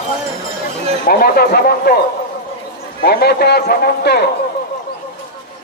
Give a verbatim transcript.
Mamata Samanta Mamata Samanta